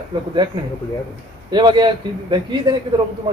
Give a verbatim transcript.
ලොකු දෙයක් නෙමෙයි ලොකු දෙයක්. ඒ වගේ දැන් කී දෙනෙක්ද ඔබතුමා